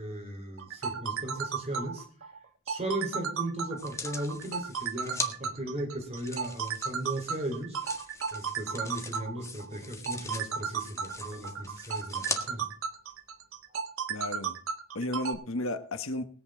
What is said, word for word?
eh, circunstancias sociales, suelen ser puntos de partida útiles y que ya a partir de que se vaya avanzando hacia ellos, este, se van diseñando estrategias mucho más precisas de acuerdo a las necesidades de la persona. Claro. Oye, hermano, pues mira, ha sido un